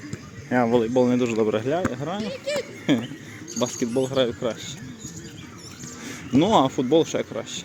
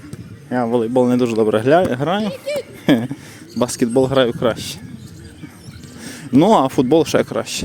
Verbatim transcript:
Я в волейбол не дуже добре граю, баскетбол граю краще. Ну, а футбол ще краще.